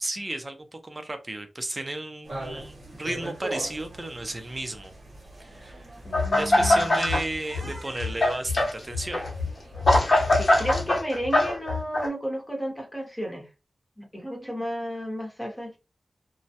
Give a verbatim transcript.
Sí, es algo un poco más rápido y pues tiene un, Vale, un ritmo perfecto. parecido, pero no es el mismo. Ya es cuestión de, de ponerle bastante atención. Sí, creo que merengue no, no conozco tantas canciones. Escucho más, más salsa